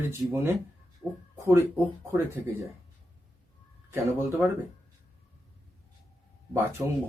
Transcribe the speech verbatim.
জীবনে অক্ষরে অক্ষরে থেকে যায়। কেন বলতে পারবে? বাচং